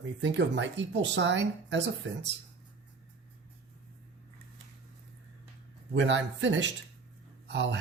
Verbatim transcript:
Let me think of my equal sign as a fence. When I'm finished, I'll